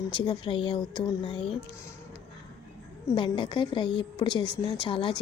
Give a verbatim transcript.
మంచిగా ఫ్రై అవుతూ ఉన్నాయి. బెండకాయ ఫ్రై ఎప్పుడు చేసినా చాలా